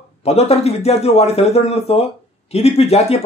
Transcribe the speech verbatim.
పదో తరగతి విద్యార్థులు వారి తల్లిదండ్రులతో టీడీపీ జాతీయ